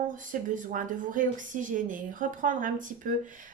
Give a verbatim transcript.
ce besoin de vous réoxygéner, reprendre un petit peu